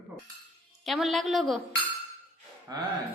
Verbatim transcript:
কেমন লাগলো গো? হ্যাঁ।